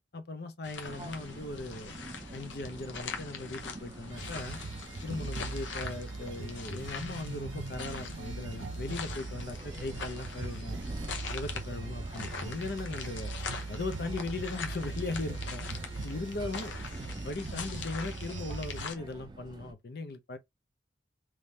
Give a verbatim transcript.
அப்புறமா சாயங்காலமா வந்து ஒரு அஞ்சு அஞ்சரை மணிக்கு நம்ம வீட்டுக்கு போயிட்டோம்னாக்கா, திரும்ப வந்து இப்போ இப்போ எங்கள் அம்மா வந்து ரொம்ப கராராக இருக்கும். இதில் நான் வெளியில் போயிட்டு வந்தாக்கா கை கால்லாம் கழுவணும், முகத்தை கழுவணும் அப்படின்னு. எங்கே தானே இந்த கதவை தாண்டி வெளியில தான் வெளியாடி இருப்பேன். இருந்தாலும் படி தாண்டிட்டீங்கன்னா திரும்ப உள்ள வரும்போது இதெல்லாம் பண்ணணும் அப்படின்னு எங்களுக்கு ப